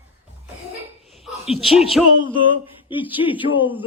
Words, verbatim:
iki iki oldu. iki iki oldu.